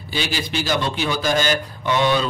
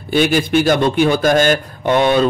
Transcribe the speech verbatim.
एक एचपी का बोकी होता है और